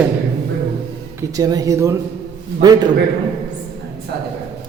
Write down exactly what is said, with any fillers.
kitchen आहे, हे दोन बेडरूम बेडरूम साधे